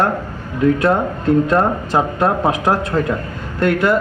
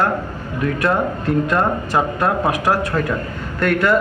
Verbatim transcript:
দুইটা তিনটা চারটা পাঁচটা ছয়টা। তো এটা